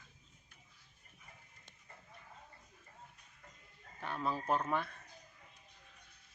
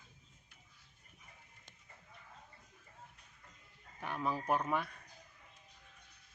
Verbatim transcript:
Tamang forma.